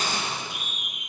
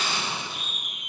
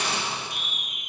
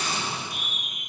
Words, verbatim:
(no speech)